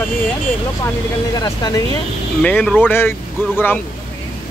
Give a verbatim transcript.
अभी है, देख लो पानी निकलने का रास्ता नहीं है। मेन रोड है गुरुग्राम